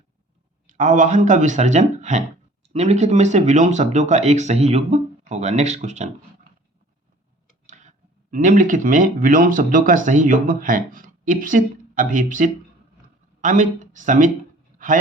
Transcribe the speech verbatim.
आवाहन का विसर्जन है। निम्नलिखित में से विलोम शब्दों का एक सही युग्म होगा। नेक्स्ट क्वेश्चन, निम्नलिखित में विलोम शब्दों का सही युग्म है। इप्सित, अभीप्सित, अमित, समित,